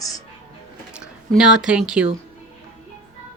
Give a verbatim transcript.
No, thank you.